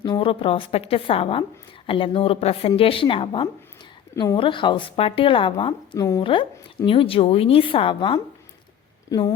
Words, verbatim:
നൂറ് പ്രോസ്പെക്റ്റസ് ആവാം, അല്ല നൂറ് പ്രസൻറ്റേഷൻ ആവാം, നൂറ് ഹൗസ് പാർട്ടികളാവാം, നൂറ് ന്യൂ ജോയിനീസ് ആവാം,